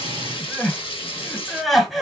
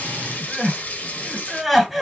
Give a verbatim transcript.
(no speech)